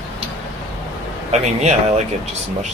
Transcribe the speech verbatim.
I mean, yeah, I like it just as much